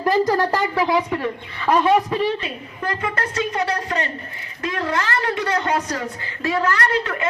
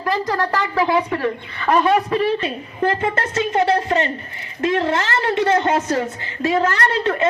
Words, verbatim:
went and attacked the hospital. A hospital who were protesting for their friend. They ran into their hostels. They ran into